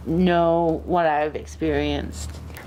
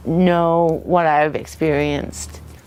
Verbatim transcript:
know what I've experienced.